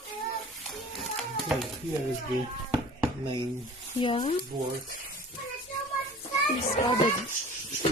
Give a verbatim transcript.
Okay, here is the main yeah. board. It's all the